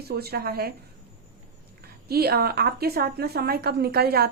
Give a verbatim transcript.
सोच रहा है कि आपके साथ ना समय कब निकल जाता